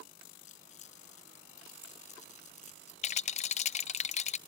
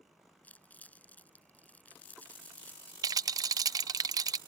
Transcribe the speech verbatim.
(no speech)